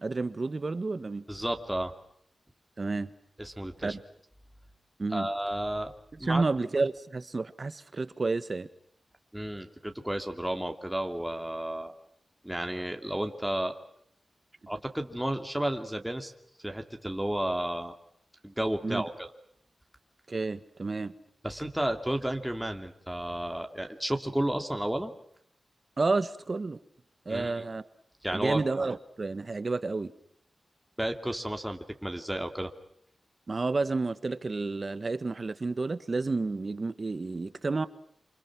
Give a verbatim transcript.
ادريان برودي برضو ولا مين؟ بالظبط اه. تمام. اسمه حلو. ديتاشمنت. امم آه مش مع عنه قبل كده، بس حاسس حاسس فكرته كويسه يعني. امم فكرته كويسه دراما وكده، و يعني لو انت اعتقد ان هو شبه ذا بيانست في حته اللي هو الجو امم بتاعه كده. اوكي تمام. بس انت اتناشر انجر مان، انت يعني انت شفته كله اصلا اولا؟ اه شفت كله. امم آه يعني جامد هو قوي، يعني هيعجبك قوي. باقي القصه مثلا بتكمل ازاي او كده؟ ما هو بقى زي ما قلت لك، ال- هيئه المحلفين دولت لازم يجم... ي- يجتمعوا